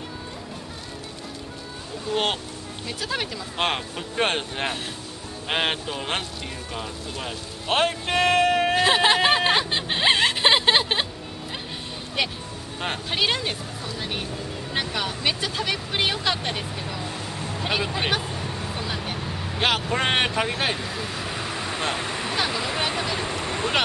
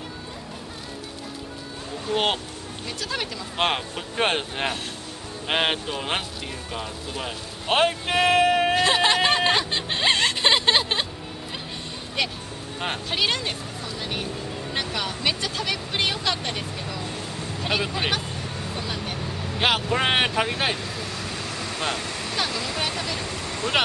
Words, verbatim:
僕もめっちゃ食べてます。ああ、こっちはですね、えーっとなんていうかすごいおいしいで、はい、足りるんですか？そんなになんかめっちゃ食べっぷり良かったですけど、足ります？そんなんで。いや、これ足りないですよ。はい。普段どのぐらい食べるんですか？普段